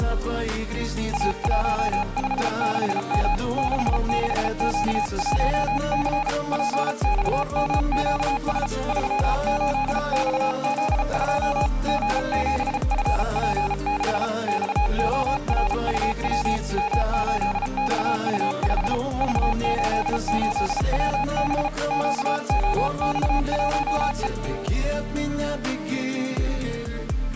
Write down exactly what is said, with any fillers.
На твоих ресницах таю, таю. Я думал, мне это снится. След на мокром асфальте, в порванном белом платье. Таяла, таяла, таяла ты вдали. Таял, таял, лед на твоих ресницах. Таю, таю. Я думал, мне это снится. След на мокром асфальте, в порванном белом платье. Беги от меня, беги.